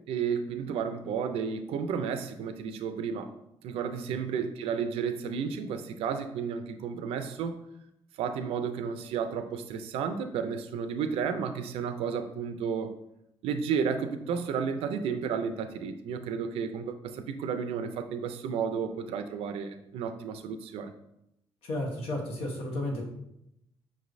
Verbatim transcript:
e quindi trovare un po' dei compromessi, come ti dicevo prima. Ricordati sempre che la leggerezza vince in questi casi, quindi anche il compromesso fate in modo che non sia troppo stressante per nessuno di voi tre, ma che sia una cosa appunto leggera, ecco, piuttosto rallentate i tempi e rallentate i ritmi. Io credo che con questa piccola riunione fatta in questo modo potrai trovare un'ottima soluzione. Certo, certo, sì, assolutamente.